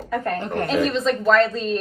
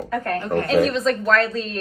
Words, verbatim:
Okay. okay. And he was like widely